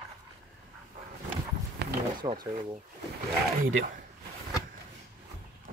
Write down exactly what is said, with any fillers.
Yeah, they smell terrible. Yeah, you do.